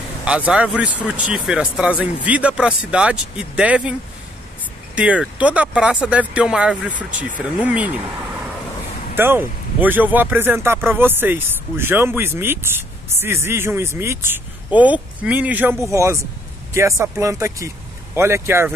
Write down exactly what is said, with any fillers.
As árvores frutíferas trazem vida para a cidade e devem ter, toda a praça deve ter uma árvore frutífera, no mínimo. Então, hoje eu vou apresentar para vocês o Jambo Smith, Syzygium Smith ou Mini Jambo Rosa, que é essa planta aqui. Olha que árvore